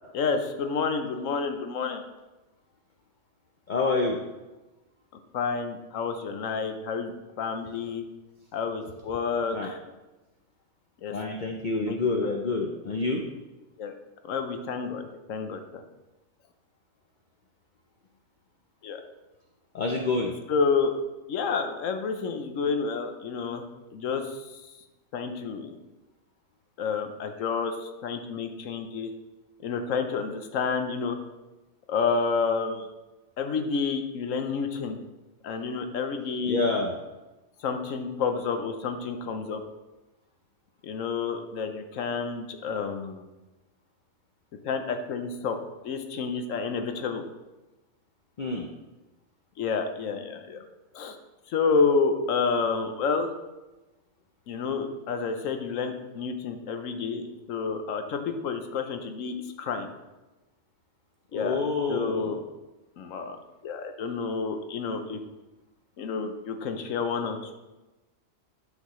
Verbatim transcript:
Yes, good morning, good morning, good morning. How are you? I'm fine. How was your night? How is the family? How is work? Fine. Yes, Fine, thank you. You thank good? We're good. And you? yes. Well, we thank God. Thank God, sir. Yeah. How's it going? So yeah, everything is going well. You know, just trying to um, adjust, trying to make changes. You know, trying to understand. You know, um, every day you learn new things, and you know, every day Yeah. something pops up or something comes up, you know, that you can't um you can't actually stop. These changes are inevitable. Hmm. Yeah, yeah, yeah, yeah. So um well, you know, as I said, you learn new things every day. So our topic for discussion today is crime. Yeah. So Oh. um, uh, yeah, I don't know, you know, if you know you can share one or two.